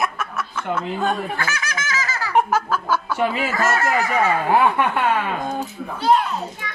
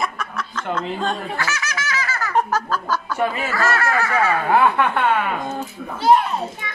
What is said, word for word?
小明的头掉下来，小明的头掉下来，哈哈哈。